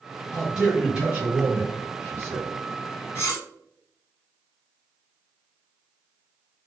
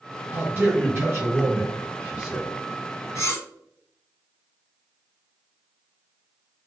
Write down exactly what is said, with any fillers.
How dare you touch a woman, she said.